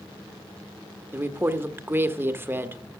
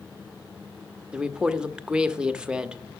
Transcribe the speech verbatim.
The reporter looked gravely at Fred.